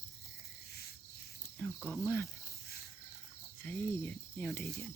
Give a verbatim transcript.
เอากองมากใส่เดี๋ยวแนวใดเดี๋ยว